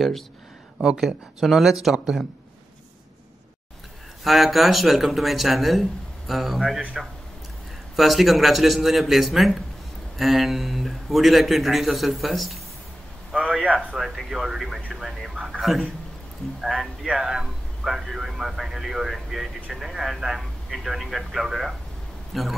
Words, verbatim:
years. Okay, so now let's talk to him. Hi Akash, welcome to my channel. Um, Hi Jishta. Firstly, congratulations on your placement. And would you like to introduce Thanks. yourself first? Uh, yeah, so I think you already mentioned my name, Akash. And yeah, I'm currently doing my final year in B I T Chennai and I'm interning at Cloudera. Okay.